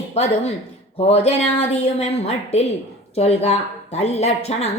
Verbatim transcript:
നിൽപ്പതും ഭോജനാദിയുമെമ്മട്ടിൽ ചൊൽക തല്ലക്ഷണം